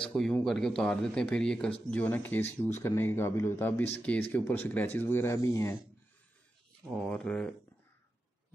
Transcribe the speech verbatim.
इसको यूँ करके उतार देते हैं, फिर ये जो है ना केस यूज़ करने के काबिल होता है। अब इस केस के ऊपर स्क्रैचेस वगैरह भी हैं और